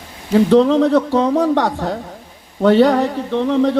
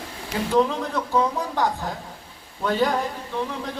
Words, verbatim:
लेकिन दोनों में जो कॉमन बात है वह यह है कि दोनों में जो